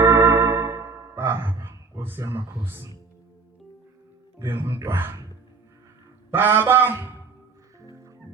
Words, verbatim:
Baba, Nkosi yamakhosi, ngingumntwana. Baba,